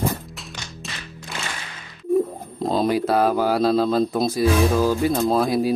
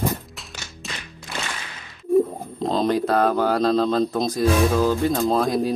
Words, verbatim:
Mukhang may tama na naman tong si Robin, ha? Mga hindi